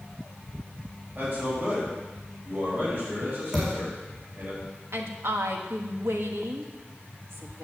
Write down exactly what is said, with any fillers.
That's no good. You are registered as a censor. And, and I've been waiting